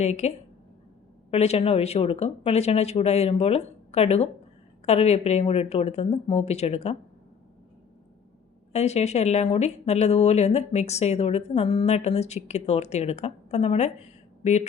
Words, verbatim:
ഇതിലേക്ക് വെളിച്ചെണ്ണ ഒഴിച്ചു കൊടുക്കും. വെളിച്ചെണ്ണ ചൂടായി വരുമ്പോൾ കടുകും കറിവേപ്പിലയും കൂടി ഇട്ട് കൊടുത്തൊന്ന് മൂപ്പിച്ചെടുക്കാം. അതിനുശേഷം എല്ലാം കൂടി നല്ലതുപോലെ ഒന്ന് മിക്സ് ചെയ്ത് കൊടുത്ത് നന്നായിട്ടൊന്ന് ചിക്കി തോർത്തിയെടുക്കാം. അപ്പം നമ്മുടെ ബീട്രൂട്ട്